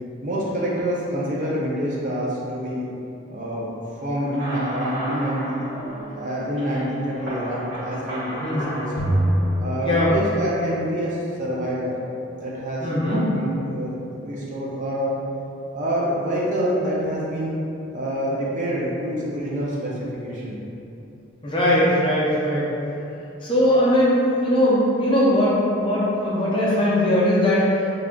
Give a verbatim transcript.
Most collectors consider vintage cars to be uh, formed in uh, nineteen ninety uh, in nineteen thirty era, as you discussed. Uh, Yeah. vintage car can be a survivor that has not Mm-hmm. been uh, restored, or a, a vehicle that has been uh, repaired to its original specification. Right, right, right. So I mean, you know, you know what, what, uh, what I find weird is that